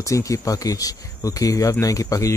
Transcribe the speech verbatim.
fourteen K package. Okay, you have nine K package.